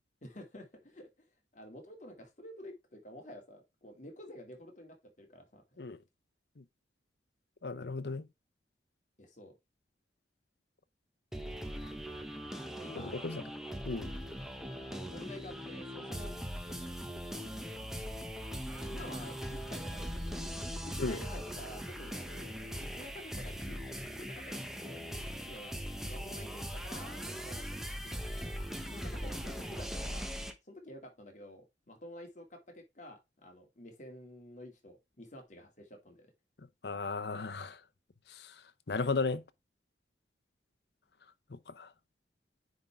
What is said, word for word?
あのもともとなんかストレートレッグというかもはやさこう猫背がデフォルトになっちゃってるからさ、うん、あ、なるほどね。え、そう。猫背か。うん。それがあって、そうそう。うん。良かったんだけど、まともな椅子を買った結果、あの目線の位置とミスマッチが発生しちゃったんだよね。ああ、なるほどね。そうか。